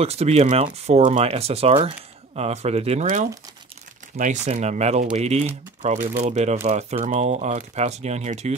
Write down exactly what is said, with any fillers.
Looks to be a mount for my S S R uh, for the D I N rail. Nice and uh, metal weighty, probably a little bit of uh, thermal uh, capacity on here too.